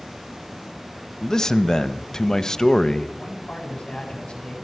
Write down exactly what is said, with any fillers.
Listen, then, to my story. One part of his dad got escaped.